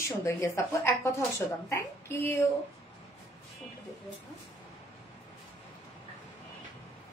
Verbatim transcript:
সুন্দর। ইয়েস আপু, এক কথা অসাধারণ, থ্যাংক ইউ।